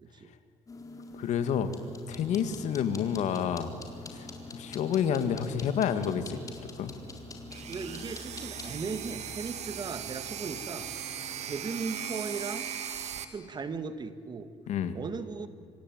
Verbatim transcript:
그래서 테니스는 뭔가 쉬워 보이긴 하는데 확실히 해봐야 하는 거겠지. 근데 이게 조금 애매해. 테니스가 내가 쳐보니까 배드민턴이랑 좀 닮은 것도 있고 음. 어느 부분